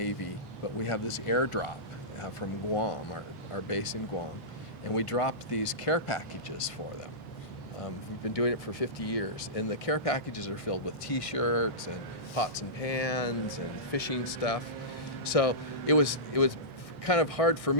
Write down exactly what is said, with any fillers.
Navy, but we have this airdrop uh, from Guam, our, our base in Guam, and we dropped these care packages for them. Um, we've been doing it for fifty years, and the care packages are filled with t-shirts and pots and pans and fishing stuff. So it was it was kind of hard for me